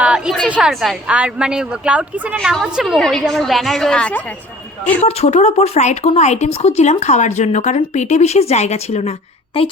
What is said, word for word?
ইচ্ছু সরকার, আর মানে ক্লাউড কিচেনের নাম হচ্ছে মোহ, এই যে আমার ব্যানার রয়েছে। এরপর ছোটোর ওপর ফ্রাইড কোনো আইটেমস খুঁজছিলাম খাওয়ার জন্য, কারণ পেটে বিশেষ জায়গা ছিল না।